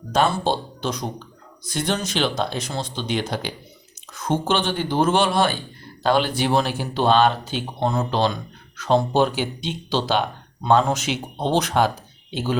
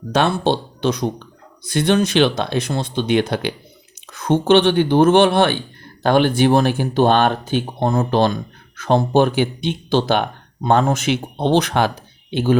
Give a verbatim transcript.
দাম্পত্য সুখ, সৃজনশীলতা এই সমস্ত দিয়ে থাকে। শুক্র যদি দুর্বল হয় তাহলে জীবনে কিন্তু আর্থিক অনটন, সম্পর্কে তিক্ততা, মানসিক অবসাদ এগুলো